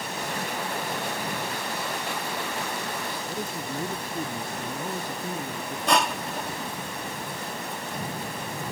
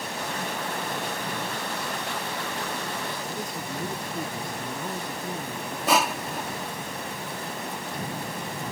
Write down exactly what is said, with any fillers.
This is beautiful.